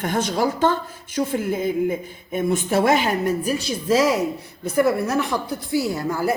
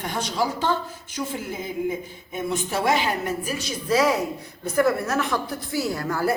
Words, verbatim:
فيهاش غلطه. شوف مستواها ما نزلش ازاي بسبب ان انا حطيت فيها معلقه